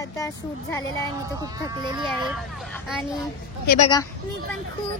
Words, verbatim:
आता शूट झालेला आहे, मी तर खूप थकलेली आहे आणि हे बघा मी पण खूप